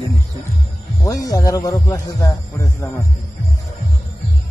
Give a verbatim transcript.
ওই এগারো বারো ক্লাসে যা পড়েছিলাম আর কি।